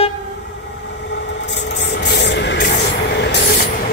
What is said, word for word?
(no speech)